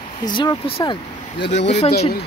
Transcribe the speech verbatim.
It's zero percent. Yeah, then when it, does, when it